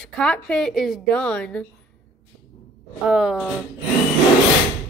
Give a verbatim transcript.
cockpit is done. Uh,